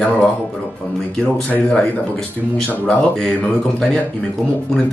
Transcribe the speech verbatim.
ya no lo hago, pero cuando me quiero salir de la dieta porque estoy muy saturado, eh, me voy con Tania y me como un